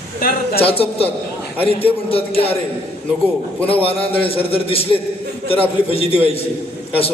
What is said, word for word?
चाचपतात आणि ते म्हणतात की अरे नको, पुन्हा वानांदळे सर जर दिसलेत तर आपली फजिती व्हायची. असं